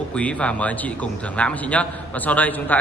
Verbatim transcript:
quý và mời anh chị cùng thưởng lãm anh chị nhé. Và sau đây chúng ta